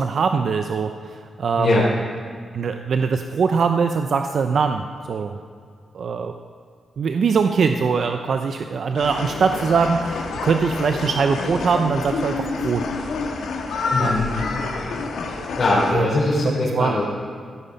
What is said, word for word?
man haben will. So. Ähm, ja. wenn, du, wenn du das Brot haben willst, dann sagst du Naan. So. Äh, wie, wie so ein Kind. So, äh, quasi ich, anstatt zu sagen, könnte ich vielleicht eine Scheibe Brot haben, dann sagst du einfach Brot. Ja, das ist das Wort.